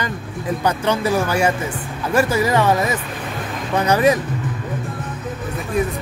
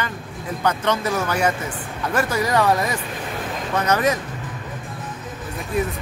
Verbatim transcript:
el patrón de los mayates. Alberto Aguilera Valadez, Juan Gabriel, desde aquí, desde su